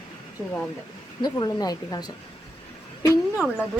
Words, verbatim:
ചുരിദാറിൻ്റെ ഇത് full nightie collection. പിന്നെ ഉള്ളത്